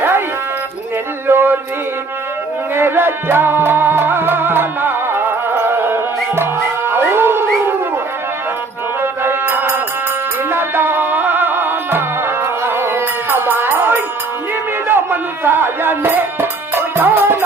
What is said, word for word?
నెల్లోని నెరజానా నిమిద మనసాయనే